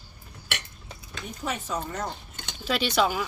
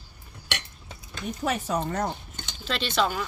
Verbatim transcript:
นี่ถ้วยสองแล้วถ้วยที่สองอ่ะ